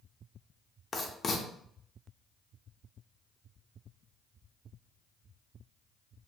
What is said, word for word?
(no speech)